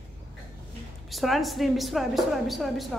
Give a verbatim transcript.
بسرعة نسرين، بسرعة بسرعة بسرعة بسرعة.